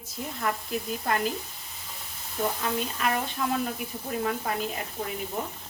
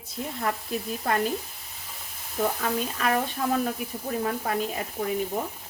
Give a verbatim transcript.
দিচ্ছি half KG পানি। তো আমি আরও সামান্য কিছু পরিমাণ পানি অ্যাড করে নিব।